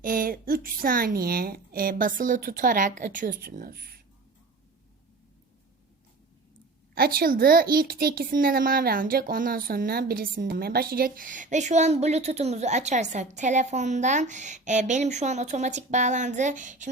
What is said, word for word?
üç saniye e, basılı tutarak açıyorsunuz. Açıldı. İlk tekisinden de mavi alacak. Ondan sonra birisinde başlayacak. Ve şu an Bluetooth'umuzu açarsak telefondan e, benim şu an otomatik bağlandı. Şimdi